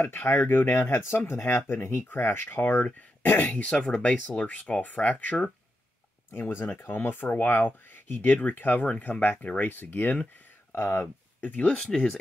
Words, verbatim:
had a tire go down, had something happen, and he crashed hard. He suffered a basilar skull fracture and was in a coma for a while. He did recover and come back to race again. Uh, if you listen to his